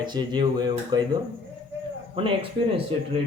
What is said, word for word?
છે જેવું એવું કહી દો. મને એક્સપિરિયન્સ છે ટ્રેડ